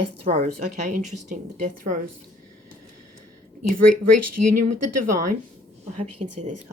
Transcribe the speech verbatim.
Death throes. Okay, interesting. The death throes. You've re reached union with the divine. I hope you can see these cards.